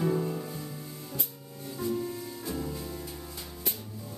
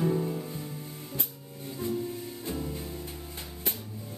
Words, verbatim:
(no speech)